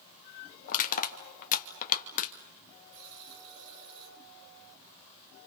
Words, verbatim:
(no speech)